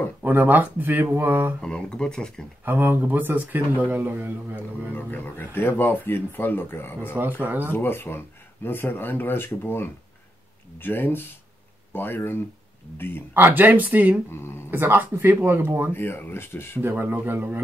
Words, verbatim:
Und am achten Februar haben wir ein Geburtstagskind. Haben wir ein Geburtstagskind, locker, locker, locker, locker, locker, locker. Der war auf jeden Fall locker. Aber was war das für einer? Sowas von. neunzehnhunderteinunddreißig geboren. James Byron Dean. Ah, James Dean mhm. ist am achten Februar geboren. Ja, richtig. Und der war locker, locker.